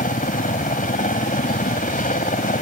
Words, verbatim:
(no speech)